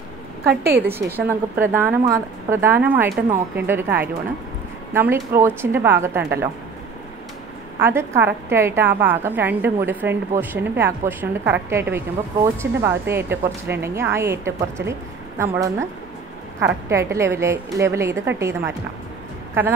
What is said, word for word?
Cut ചെയ്ത ശേഷം നമുക്ക് പ്രധാനമാ പ്രധാനമായിട്ട് നോക്കേണ്ട ഒരു കാര്യമാണ്, നമ്മൾ ഈ ക്രോച്ചിൻ്റെ ഭാഗത്തുണ്ടല്ലോ അത് കറക്റ്റായിട്ട് ആ ഭാഗം രണ്ടും കൂടി ഫ്രണ്ട് പോർഷനും ബാക്ക് പോർഷനും കൊണ്ട് കറക്റ്റായിട്ട് വയ്ക്കുമ്പോൾ ക്രോച്ചിൻ്റെ ഭാഗത്ത് ഏറ്റക്കുറച്ചിലുണ്ടെങ്കിൽ ആ ഏറ്റക്കുറച്ചിൽ നമ്മളൊന്ന് കറക്റ്റായിട്ട് ലെവൽ ലെവൽ ചെയ്ത് കട്ട് ചെയ്ത് മാറ്റണം. കാരണം